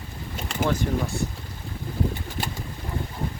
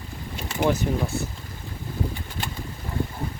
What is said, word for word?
Ось він у нас.